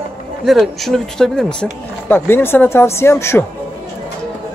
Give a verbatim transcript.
Lara şunu bir tutabilir misin? Bak benim sana tavsiyem şu.